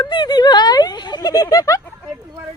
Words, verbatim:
দিদি ভাই